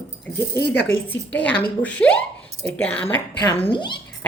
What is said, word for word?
যে এই দেখো এই সিটটায় আমি বসে, এটা আমার ঠাম্মি